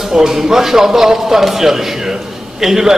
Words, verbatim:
Sporcumlar şu anda alt taraf yarışıyor. Eylül